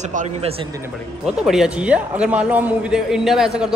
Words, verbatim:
से पार्किंग पैसे नहीं देने पड़ेंगे। वो तो बढ़िया चीज़ है। अगर मान लो हम मूवी देख, इंडिया में ऐसा कर